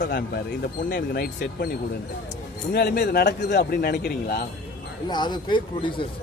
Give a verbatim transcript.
காமிப்பாரு இந்த பொண்ணை எனக்கு நைட் செட் பண்ணி கொடுன்னு. உண்மையாலுமே இது நடக்குது அப்படின்னு நினைக்கிறீங்களா? இல்ல அது ஃபேக் ப்ரொடியூசர்ஸ்.